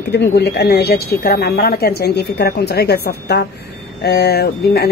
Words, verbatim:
نكذب نقول لك انا جات فكره، ما عمرها ما كانت عندي فكره، كنت غير جالسه في الدار. آه بما